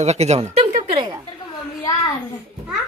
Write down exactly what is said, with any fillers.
रख के जाओ ना। तुम कब करेगा? यार